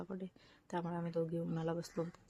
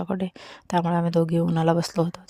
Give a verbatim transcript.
त्याकडे, त्यामुळे आम्ही दोघी उन्हाला बसलो होतो.